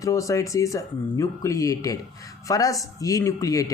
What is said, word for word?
erythrocytes is nucleated. For us, enucleated.